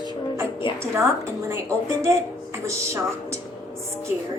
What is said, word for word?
I picked it up, and when I opened it, I was shocked, scared.